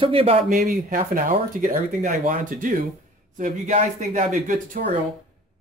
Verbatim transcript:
took me about maybe half an hour to get everything that I wanted to do. So if you guys think that would be a good tutorial,